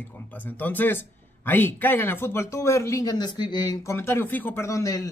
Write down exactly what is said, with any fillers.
compas. Entonces, ahí, caigan a FútbolTuber, link en, en comentario fijo, perdón, del